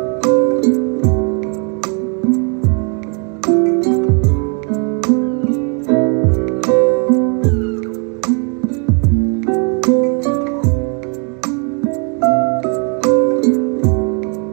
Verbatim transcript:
(no speech)